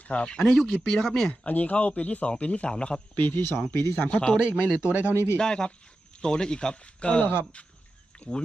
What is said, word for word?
ครับอันนี้อายุกี่ปีแล้วครับเนี่ยอันนี้เข้าปีที่สองปีที่สามแล้วครับปีที่สองปีที่สามเขาโตได้อีกไหมหรือโตได้เท่านี้พี่ได้ครับโตได้อีกครับก็แล้วครับ